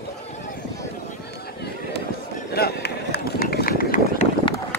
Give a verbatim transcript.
Get up.